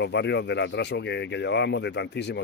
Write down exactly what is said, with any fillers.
Los barrios del atraso que, que llevábamos de tantísimos